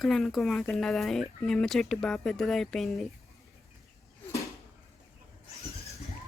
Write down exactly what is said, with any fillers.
మొక్కలు అనుకోమాకండి, అదే నిమ్మ చెట్టు బాగా పెద్దదైపోయింది.